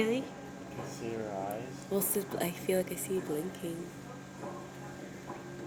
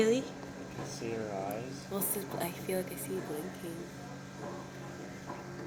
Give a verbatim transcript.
Really? Can you see your eyes? Well, I feel like I see you blinking.